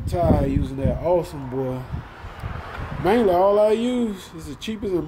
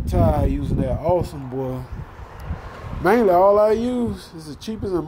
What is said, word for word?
Tired using that Awesome, boy. Mainly all I use is the cheapest and